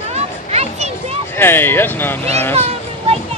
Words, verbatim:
Hey, that's not nice.